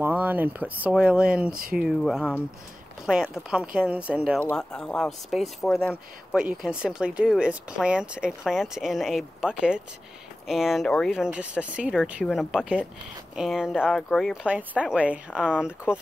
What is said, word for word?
on and put soil in to um, plant the pumpkins and allow, allow space for them, what you can simply do is plant a plant in a bucket, and or even just a seed or two in a bucket, and uh, grow your plants that way. Um, the cool